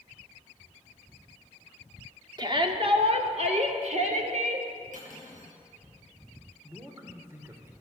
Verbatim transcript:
Ten dollars? Are you kidding me?